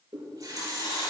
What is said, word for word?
(no speech)